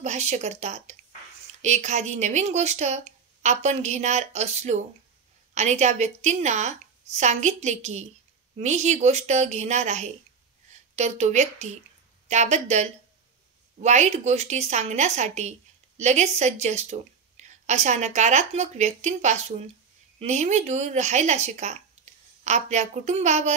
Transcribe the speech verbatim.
भाष्य करतात. एखादी नवीन गोष्ट आपण घेणार असलो आणि त्या व्यक्तींना सांगितले की मी ही गोष्ट घेणार आहे, तर तो व्यक्ती त्याबद्दल वाईट गोष्टी सांगण्यासाठी लगेच सज्ज असतो. अशा नकारात्मक व्यक्तींपासून नेहमी दूर राहायला शिका. आपल्या कुटुंबावर